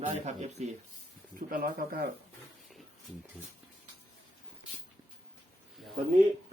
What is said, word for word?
ได้ครับ เอฟ ซี ชุดละร้อยเก้าเก้าตัวนี้